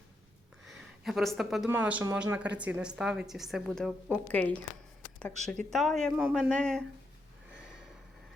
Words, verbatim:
Я просто подумала, що можна картини ставити і все буде окей. Так що вітаємо мене.